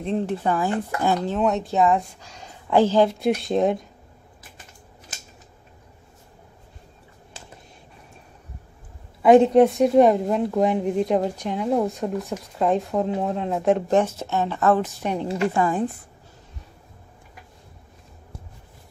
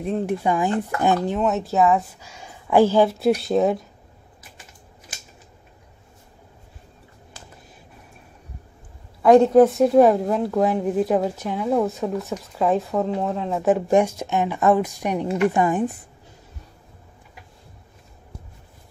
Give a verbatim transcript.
designs and new ideas I have to share. I requested to everyone go and visit our channel. Also do subscribe for more another best and outstanding designs.